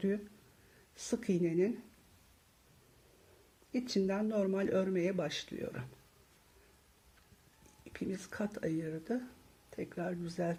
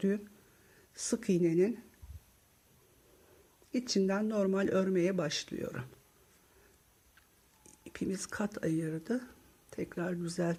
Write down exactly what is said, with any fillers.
büyüklüğü sık iğnenin içinden normal örmeye başlıyorum. İpimiz kat ayırdı. Tekrar düzelt